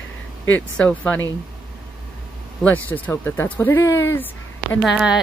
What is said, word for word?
It's so funny. Let's just hope that that's what it is, and that